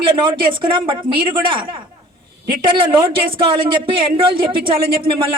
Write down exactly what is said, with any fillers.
Note చేసుకున్నాం. But మీరు కూడా రిటర్న్ లో నోట్ చేసుకోవాలని చెప్పి ఎన్రోల్ చేయించాలని చెప్పి మిమ్మల్ని